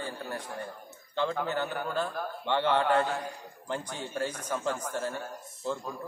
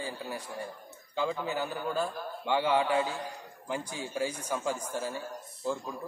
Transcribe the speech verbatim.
International అయినా. కాబట్టి మీరందరూ కూడా బాగా ఆట ఆడి మంచి ప్రైజ్ సంపాదిస్తారని కోరుకుంటూ